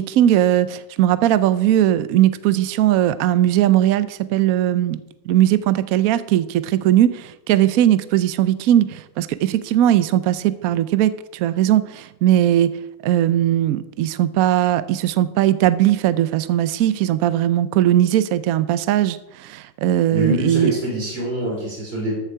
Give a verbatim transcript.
King, euh, je me rappelle avoir vu euh, une exposition euh, à un musée à Montréal qui s'appelle euh, le musée Pointe-à-Calière, qui, est- qui est très connu, qui avait fait une exposition viking. Parce qu'effectivement, ils sont passés par le Québec, tu as raison, mais euh, ils sont pas, ils se sont pas établis fa- de façon massive, ils n'ont pas vraiment colonisé, ça a été un passage. Euh, Une, une seule et expédition euh, qui s'est soldée.